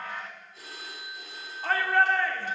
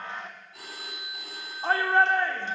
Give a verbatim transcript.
Are you ready?